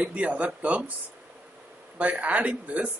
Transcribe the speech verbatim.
Take the other terms. By adding this,